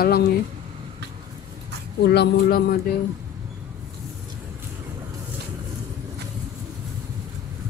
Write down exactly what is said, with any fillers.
Alang ya, ulam-ulam ada.